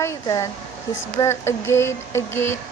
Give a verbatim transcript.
Then he swear again, again,